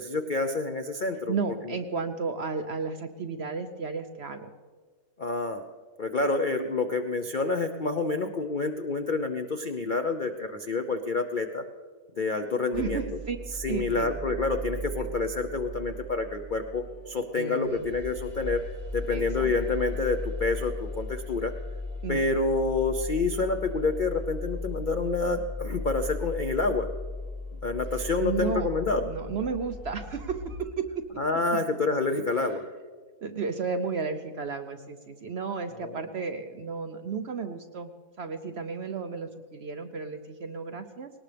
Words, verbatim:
¿Ejercicio que haces en ese centro? No, Porque en cuanto al a las actividades diarias que hago. ah, pues claro, eh, lo que mencionas es más o menos como un, ent- un entrenamiento similar al de que recibe cualquier atleta de alto rendimiento. Sí, sí, sí, Similar, porque claro, tienes que fortalecerte justamente para que el cuerpo sostenga lo que sí, tiene que sostener, dependiendo exacto. evidentemente de tu peso, de tu contextura. Ujú. Pero sí suena peculiar que de repente no te mandaron nada para hacer con- en el agua. Eh, Natación no te han No, recomendado. no, no me gusta. Ah, es que tú eres alérgica al agua. Soy muy alérgica al agua, sí, sí, sí. No, es que Ah. aparte, no, no, nunca me gustó, ¿sabes? Y también me lo me lo sugirieron, pero les dije: "No, gracias".